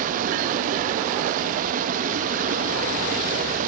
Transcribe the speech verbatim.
(no speech)